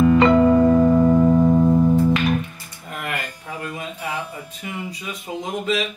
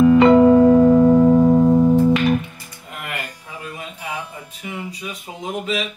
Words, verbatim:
Alright, probably went out of tune just a little bit.